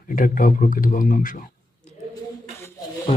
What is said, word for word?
এটা একটা অপ্রকৃত ভগ্নাংশ।